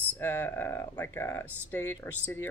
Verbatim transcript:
uh, uh, like a state or city